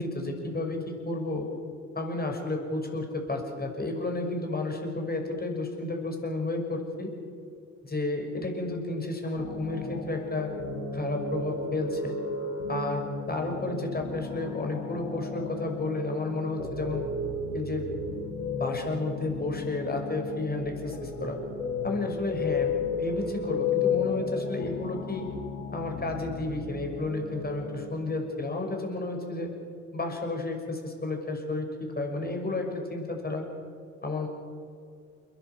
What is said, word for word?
তো যে কিভাবে কি করব? আমি না আসলে বুঝে উঠতে পারছি না। তো এগুলো নিয়ে কিন্তু মানসিকভাবে এতটাই দুশ্চিন্তাগ্রস্ত আমি হয়ে পড়ছি যে এটা কিন্তু দিন শেষে আমার ঘুমের ক্ষেত্রে একটা খারাপ প্রভাব ফেলছে। আর তার উপরে যেটা আপনি আসলে অনেকগুলো কৌশলের কথা বললেন, আমার মনে হচ্ছে যেমন এই যে বাসার মধ্যে বসে রাতে ফ্রি হ্যান্ড এক্সারসাইজ করা। আমি না আসলে হ্যাঁ, ভেবেছি করব। কিন্তু মনে হয়েছে আসলে এগুলো কি আমার কাজে দিবে কিনা? এগুলো নিয়ে কিন্তু আমি একটু সন্দিহান ছিলাম। আমার কাছে মনে হচ্ছে যে বাসায় বসে এক্সারসাইজ করলে কি আর শরীর ঠিক হয়? মানে এগুলো একটা চিন্তাধারা আমার